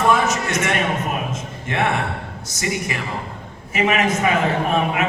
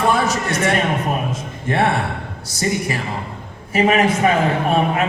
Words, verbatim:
Camouflage? Is that camouflage? Yeah, city camo. Hey, my name's Tyler. Um, I'm